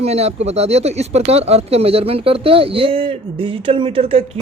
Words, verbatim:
मैंने आपको बता दिया। तो इस प्रकार अर्थ का मेजरमेंट करते हैं। ये डिजिटल मीटर का